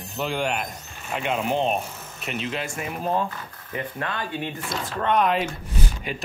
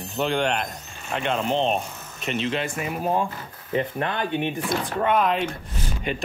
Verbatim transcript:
Look at that. I got them all. Can you guys name them all? If not, you need to subscribe. Hit